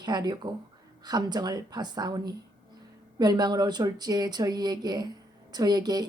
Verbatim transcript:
하려고 함정을 파싸우니 멸망으로 졸지에 저희에게 저에게